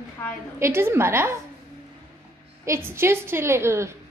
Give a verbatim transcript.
It doesn't matter. It's just a little